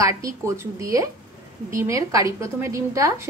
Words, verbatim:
কাটি কচু দিয়ে ডিমের কারি। প্রথমে ডিমটা